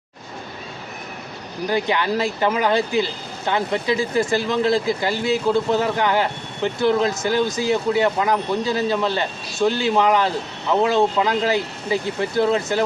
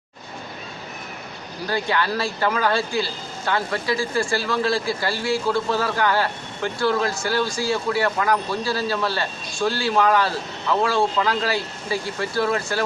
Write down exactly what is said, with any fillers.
இன்றைக்கு அன்னை தமிழகத்தில் தான் பெற்றெடுத்த செல்வங்களுக்கு கல்வியை கொடுப்பதற்காக பெற்றோர்கள் செலவு செய்யக்கூடிய பணம் கொஞ்ச நெஞ்சமல்ல, சொல்லி மாளாது. அவ்வளவு பணங்களை இன்றைக்கு பெற்றோர்கள் செலவு